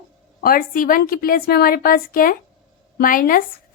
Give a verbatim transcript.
और सी वन की प्लेस में हमारे पास क्या है, माइनस